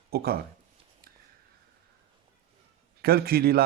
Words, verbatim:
au carré. Calculer la